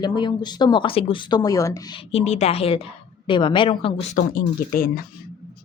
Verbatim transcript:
mo yung gusto mo kasi gusto mo yon, hindi dahil, 'di ba, meron kang gustong inggitin.